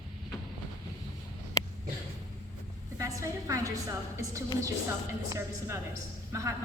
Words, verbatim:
The best way to find yourself is to lose yourself in the service of others. Mahatma